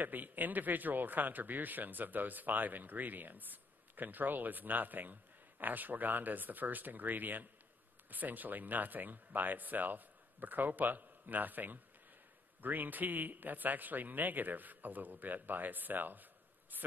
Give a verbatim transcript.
at the individual contributions of those five ingredients, control is nothing. Ashwagandha is the first ingredient, essentially nothing by itself. Bacopa, nothing. Green tea, that's actually negative a little bit by itself.